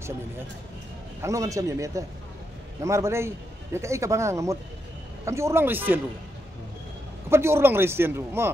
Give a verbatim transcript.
xem miền hết thằng nó ngăn xem miền hết đấy nằm ở đây ya cái cái bang ngamut kami orang Kristen tu kepada orang Kristen tu mah